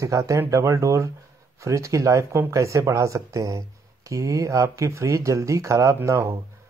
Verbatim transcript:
सिखाते हैं double door fridge की लाइफ को हम कैसे बढ़ा सकते हैं कि आपकी फ्रिज जल्दी ख़राब ना हो।